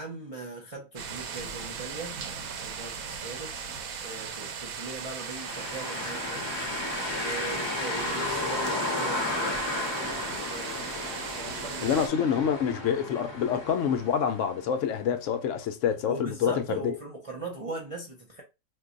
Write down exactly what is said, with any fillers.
أما خدته في الثانية الثالث ثلاثمية بقى بين شغال اللي انا اقصده ان هم مش في بالارقام ومش بعاد عن بعض، سواء في الاهداف سواء في الاسيستات سواء في البطولات الفرديه. في المقارنات هو الناس بتتخيل